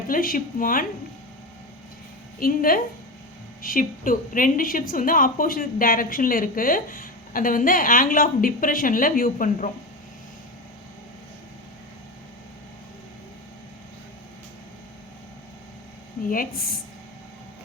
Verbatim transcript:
இடத்துல ship one, இங்கே ship two, ரெண்டு ஷிப்ஸ் வந்து ஆப்போசிட் டைரக்ஷனில் இருக்குது. அதை வந்து ஆங்கிள் ஆஃப் டிப்ரெஷனில் வியூ பண்ணுறோம். எக்ஸ்